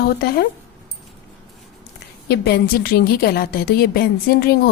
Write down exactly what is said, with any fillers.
होता है, ये बेंजीन रिंग ही कहलाता है। तो ये बेंजीन रिंग